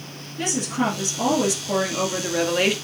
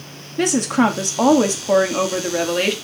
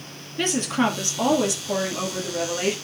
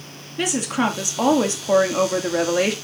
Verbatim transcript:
Missus Crump is always poring over the Revelation.